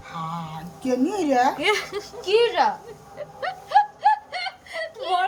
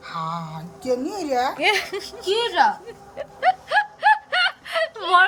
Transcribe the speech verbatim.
কি রে কি রে